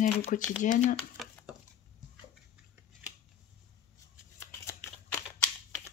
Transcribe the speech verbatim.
quotidienne.